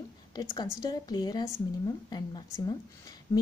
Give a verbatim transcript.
Let's consider a player as minimum and maximum.